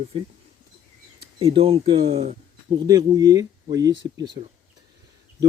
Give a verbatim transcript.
fait. Et donc, euh, pour dérouiller, vous voyez ces pièces-là.